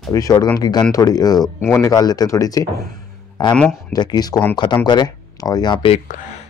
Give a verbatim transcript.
अभी शॉटगन की गन थोड़ी वो निकाल लेते हैं, थोड़ी सी एमो, ताकि इसको हम ख़त्म करें। और यहाँ पे एक